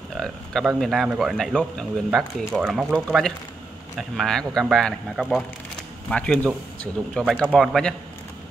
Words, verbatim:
Các bác miền Nam thì gọi là nạy lốp, miền Bắc thì gọi là móc lốp các bác nhé. Đây, má của cam ba này, má carbon, má chuyên dụng sử dụng cho bánh carbon các bác nhé.